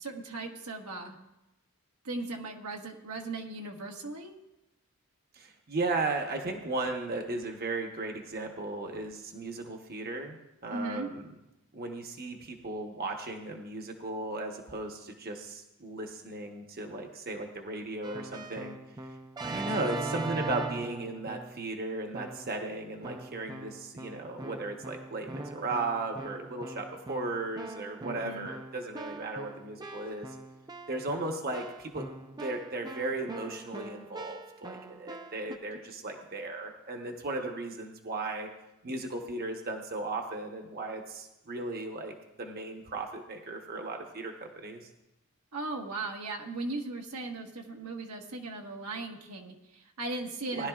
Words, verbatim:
certain types of uh, things that might reson- resonate universally? Yeah, I think one that is a very great example is musical theater. Mm-hmm. Um, when you see people watching a musical as opposed to just listening to, like, say, like the radio or something, I don't know, it's something about being in that theater and that setting and like hearing this, you know, whether it's like Les Miserables or Little Shop of Horrors or whatever, doesn't really matter what the musical is. There's almost like people they're they're very emotionally involved like in it. They they're just like there. And it's one of the reasons why musical theater is done so often and why it's really like the main profit maker for a lot of theater companies. Oh wow, yeah. When you were saying those different movies, I was thinking of The Lion King. I didn't see it